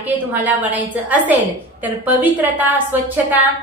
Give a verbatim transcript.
तुम्हाला बनायचं असेल तर पवित्रता, स्वच्छता